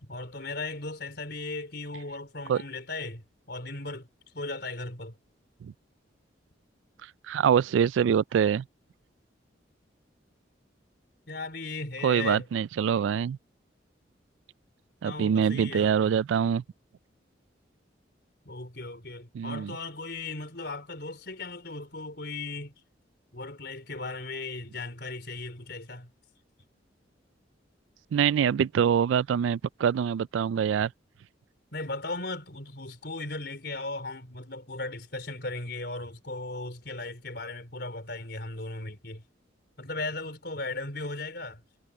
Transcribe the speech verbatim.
और तो मेरा एक दोस्त ऐसा भी है कि वो वर्क फ्रॉम कोई होम लेता है और दिन भर सो जाता है घर पर। हाँ, उससे ऐसे भी होते हैं। क्या भी है। कोई बात नहीं, चलो भाई। हाँ अभी वो तो मैं भी सही है तैयार हो आपका। जाता हूँ। Okay okay. और तो हम्म। और कोई मतलब आपका दोस्त है क्या, मतलब उसको कोई वर्क लाइफ के बारे में जानकारी चाहिए कुछ ऐसा। नहीं नहीं, अभी तो होगा तो मैं पक्का तुम्हें बताऊंगा यार। नहीं बताओ मत, उस- उसको इधर लेके आओ, हम मतलब पूरा डिस्कशन करेंगे और उसको उसके लाइफ के बारे में पूरा बताएंगे हम दोनों मिलके। मतलब एज अ उसको गाइडेंस भी हो जाएगा।